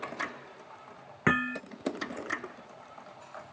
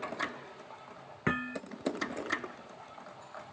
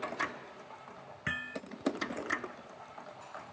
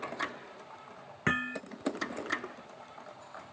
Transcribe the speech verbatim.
(no speech)